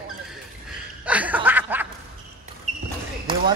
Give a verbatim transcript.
(no speech)